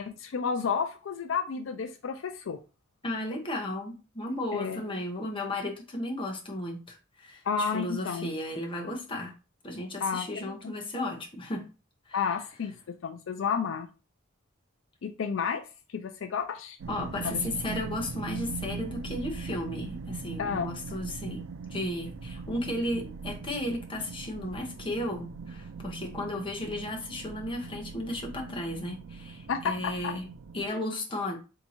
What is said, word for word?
filosóficos e da vida desse professor. Ah, legal. Uma boa É. também. O meu marido também gosta muito de Ah, então. filosofia. Ele vai gostar. A gente Ah, assistir junto vai ser ótimo. ah, assista, então, vocês vão amar. E tem mais que você goste? Ó, pra ser Para gente. sincera, eu gosto mais de série do que de filme. Assim, eu Ah, gosto, assim, de um que ele. É até ele que tá assistindo mais que eu, porque quando eu vejo ele já assistiu na minha frente e me deixou pra trás, né? É Yellowstone.